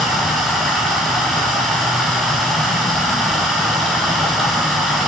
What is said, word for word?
(no speech)